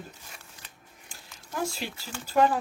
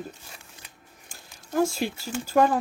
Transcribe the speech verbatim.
Ensuite, une toile en